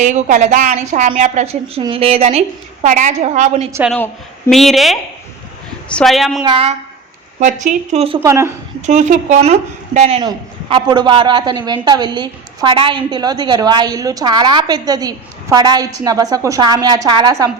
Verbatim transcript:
పేగు కలదా అని షామ్యా ప్రశ్నించను. లేదని ఫడా జవాబునిచ్చను. మీరే స్వయంగా వచ్చి చూసుకొను చూసుకొనుడనెను. అప్పుడు వారు అతని వెంట వెళ్ళి ఫడా ఇంటిలో దిగరు. ఆ ఇల్లు చాలా పెద్దది. ఫడా ఇచ్చిన బసకు షామ్యా చాలా సంపూ